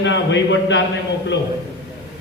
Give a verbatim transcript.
વહીવટદારને મોકલો.